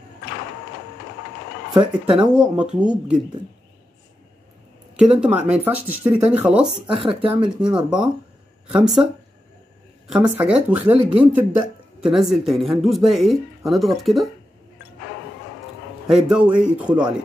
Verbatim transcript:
فالتنوع مطلوب جدا. كده انت ما ينفعش تشتري تاني، خلاص اخرك تعمل اتنين اربعة خمسة خمس حاجات، وخلال الجيم تبدأ تنزل تاني. هندوس بقى ايه، هنضغط كده هيبدأوا ايه يدخلوا عليه.